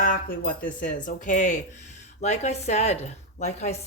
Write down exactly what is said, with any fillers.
exactly what this is. Okay, like I said, like I said,